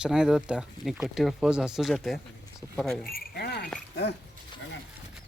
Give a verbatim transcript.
ಚೆನ್ನಾಗಿದೆ ಗೊತ್ತಾ, ನೀವು ಕೊಟ್ಟಿರೋ ಪೋಸ್ ಹಸು ಜೊತೆ ಸೂಪರ್ ಆಗಿದೆ.